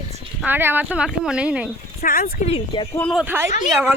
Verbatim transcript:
আরে আমার তো মাকে মনেই নাই সানস্ক্রিন কি কোন কোথায় কি আমার